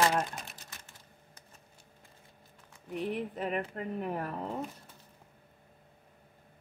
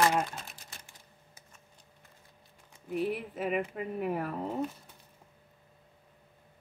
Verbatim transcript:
Uh, these that are for nails.